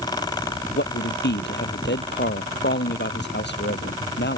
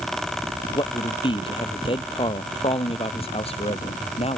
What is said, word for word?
What would it be to have the dead Carl crawling about his house forever? Now